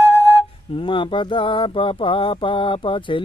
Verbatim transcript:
మా పద ప ప ప చెల్లి